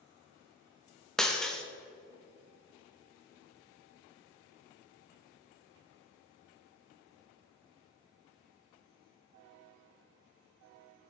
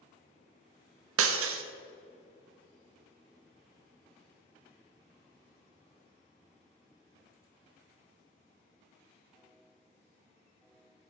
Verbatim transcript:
(no speech)